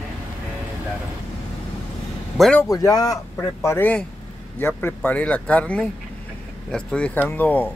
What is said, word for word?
Bueno, pues ya preparé, ya preparé la carne. La estoy dejando